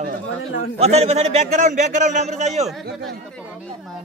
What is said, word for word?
पछाडि पछाडि background background राम्रो चाहियो।